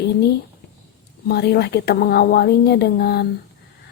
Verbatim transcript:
ini marilah kita mengawalinya dengan